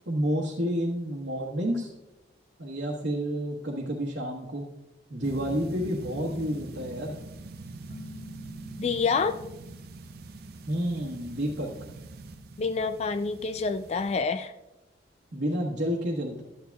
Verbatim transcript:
Mostly in mornings या फिर कभी कभी शाम को। दिवाली पे भी बहुत यूज होता है यार। दिया हम्म दीपक। बिना पानी के जलता है। बिना जल के जलता।